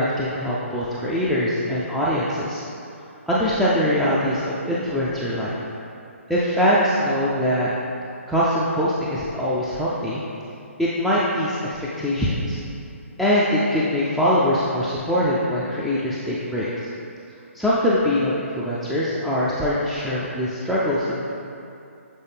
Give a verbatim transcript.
that can help both creators and audiences understand the realities of influencer life. If fans know that constant posting isn't always healthy, it might ease expectations, and it could make followers more supportive when creators take breaks. Some Filipino influencers are starting to share these struggles